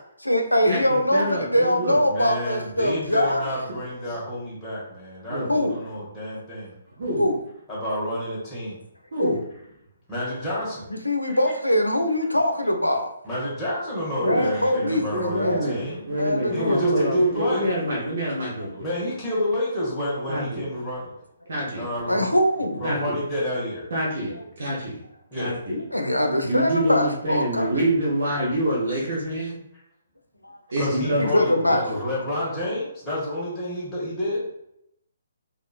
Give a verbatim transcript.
See, hey, they don't know. They don't know about that. They better not bring that homie back, man. That don't know a damn thing Who? about running a team. Who? Magic Johnson. You see, we both said, who you talking about? Magic Johnson don't know a damn thing about running a team. He was just a good player. Let me have Mike. Let me have Mike. Man, he killed the Lakers when, when he came to run. Kaji. Uh, who? Running that out here. Kaji. Kaji. Yeah. Kaji. You do understand the reason why you're a Lakers fan? Because he brought LeBron James. That's the only thing he he did.